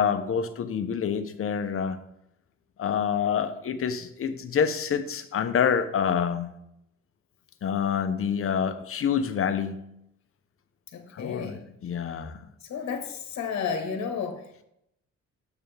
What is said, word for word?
uh, goes to the village where uh, uh, it is it just sits under uh, uh, the uh, huge valley. How? Okay. Yeah. So that's, uh, you know,